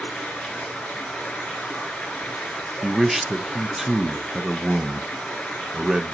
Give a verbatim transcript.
He wished that he too had a wound, a red